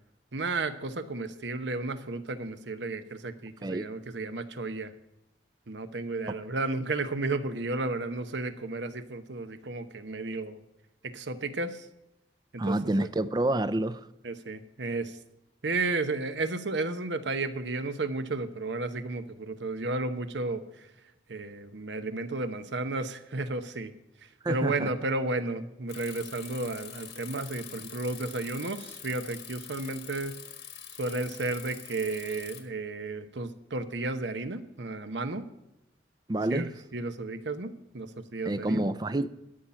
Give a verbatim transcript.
Una cosa comestible, una fruta comestible que crece aquí que se Ok. llama, que se llama choya. No tengo idea, la verdad, nunca la he comido porque yo la verdad no soy de comer así frutas así como que medio exóticas. Ah, Entonces, tienes que probarlo. eh, sí, es, sí, es- ese es, un- ese es un detalle porque yo no soy mucho de probar así como que frutas. Yo hablo mucho, eh, me alimento de manzanas, pero sí. Pero bueno, pero bueno, regresando al, al tema de, por ejemplo, los desayunos, fíjate que usualmente suelen ser de que eh, tos- tortillas de harina a mano, si, ¿Vale? si las ubicas, ¿no? Las tortillas Eh, de harina. como faji-